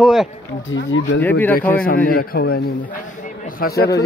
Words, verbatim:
हुआ है। जी जी बिल्कुल, ये भी रखा हुआ है, सामने रखा हुआ है इन्होंने।